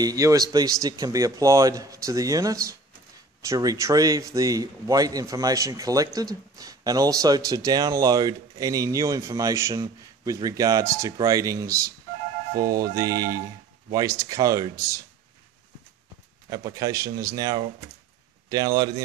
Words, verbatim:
The U S B stick can be applied to the unit to retrieve the weight information collected and also to download any new information with regards to gradings for the waste codes. Application is now downloaded the